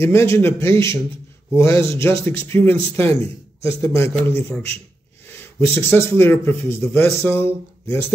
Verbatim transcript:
Imagine a patient who has just experienced STEMI, ST myocardial infarction. We successfully reperfused the vessel, the